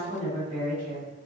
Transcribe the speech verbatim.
Whenever very careful.